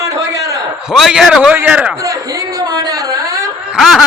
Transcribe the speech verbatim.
ಹೋಗ್ಯಾರ ಹೋಗ್ಯಾರ ಹಿಂಗ ಮಾಡ್ಯಾರ